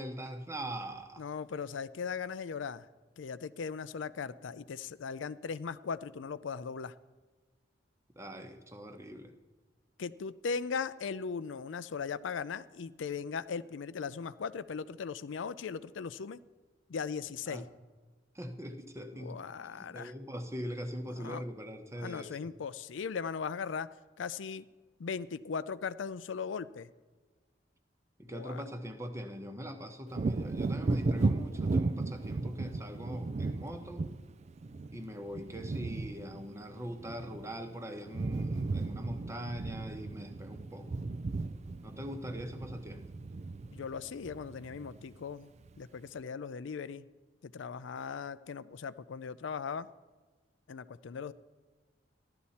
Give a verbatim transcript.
No. No, pero ¿sabes qué da ganas de llorar? Que ya te quede una sola carta y te salgan tres más cuatro y tú no lo puedas doblar. Ay, eso es horrible. Que tú tengas el uno, una sola ya para ganar, y te venga el primero y te lance un más cuatro, después el otro te lo sume a ocho y el otro te lo sume de a dieciséis. Ah. Es imposible, casi imposible ah. recuperarse. Ah, no, eso es imposible, mano. Vas a agarrar casi veinticuatro cartas de un solo golpe. ¿Y qué otro wow. pasatiempo tienes? Yo me la paso también. Yo, yo también me distraigo mucho. Tengo un pasatiempo que salgo en moto y me voy que si a una ruta rural por ahí en, en una montaña y me despejo un poco. ¿No te gustaría ese pasatiempo? Yo lo hacía cuando tenía mi motico, después que salía de los delivery, de trabajar, que no, o sea, pues cuando yo trabajaba en la cuestión de los